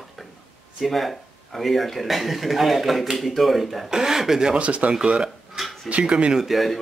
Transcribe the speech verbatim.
prima. Insieme avevi anche, hai anche ripetitori te. Vediamo se sta ancora. Sì. cinque minuti eh.